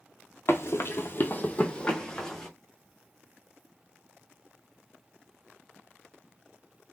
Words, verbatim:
(no speech)